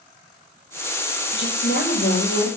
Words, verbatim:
Just now though was